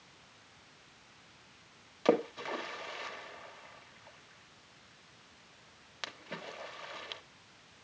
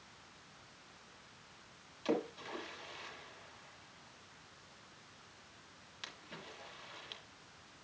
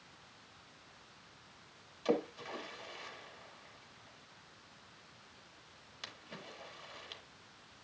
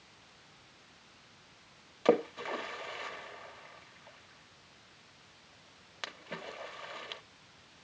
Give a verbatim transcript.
(no speech)